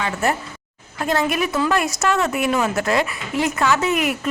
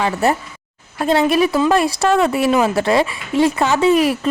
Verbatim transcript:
ಮಾಡಿದೆ. ಹಾಗೆ ನನಗೆ ಇಲ್ಲಿ ತುಂಬ ಇಷ್ಟ ಆಗೋದು ಏನು ಅಂದರೆ ಇಲ್ಲಿ ಖಾದಿ